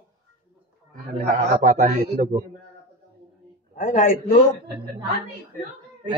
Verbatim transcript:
May nakakapatay ng itlog, oh. Ay, na itlog?